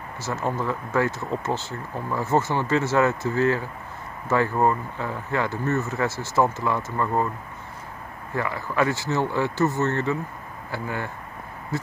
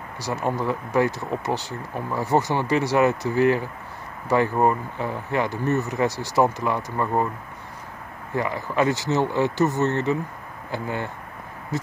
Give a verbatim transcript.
Er zijn andere, betere oplossingen om uh, vocht aan de binnenzijde te weren. Bij gewoon uh, ja, de muur voor de rest in stand te laten, maar gewoon ja, additioneel uh, toevoegingen doen. En uh, niet